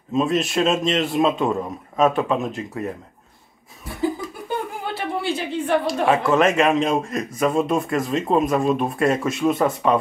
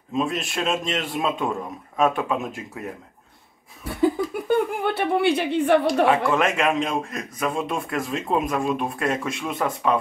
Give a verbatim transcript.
Mówię średnie z maturą, a to panu dziękujemy. Bo trzeba mieć jakiś zawodowy. A kolega miał zawodówkę, zwykłą zawodówkę jako ślusa z Pawłem.